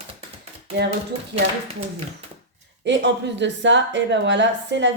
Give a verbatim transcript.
Il y a un retour qui arrive pour vous. Et en plus de ça, et ben voilà, c'est la